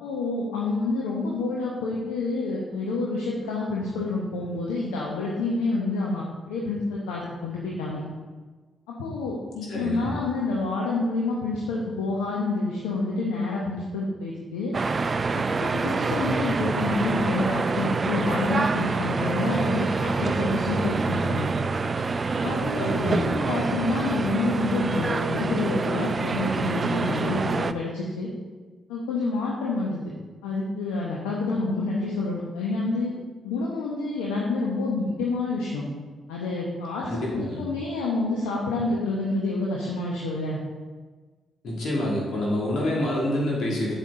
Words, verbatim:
அப்போ அவங்க வந்து ரொம்ப போல்டா போயிட்டு ஏதோ ஒரு விஷயத்துக்காக பிரின்சிபல் ரூம் போகும்போது, இது அவ்வளத்தையுமே வந்து அவங்க அப்படியே பிரின்சிபல் காதுக்கு கொண்டு போயிட்டாங்க. அப்போ இத்தன சரி. நாளா வந்து அந்த வார்டன் மூலியமா பிரின்சிபலுக்கு போகாத இந்த விஷயம் வந்துட்டு நேரா பிரின்சிபலுக்கு போயிருச்சு. பிரின்சிபல் வந்து எங்களோட நேர்மைய அப்படின்ற மாரி ஒரு விஷயம் சொல்றாங்க. அப்போ என்னாச்சுன்னா, நாங்க வந்து ஒரு எங்களுக்கு கிடைச்சுச்சு. அ கொஞ்சம் மாற்றம் வந்தது. அதுக்கு அந்த அக்காவுக்கு தான் ரொம்ப நன்றி சொல்லணும். ஏன்னா வந்து உணவு வந்து எல்லாருக்குமே ரொம்ப முக்கியமான விஷயம். அத காசு கண்டிப்பாங்க. குடுத்துமே அவங்க வந்து சாப்பிடாம இருக்கிறதுங்கிறது எவ்வளோ கஷ்டமான விஷயம் இல்ல? நிச்சயமாங்க. இப்போ நம்ம உணவே மருந்துன்னு பேசிட்டு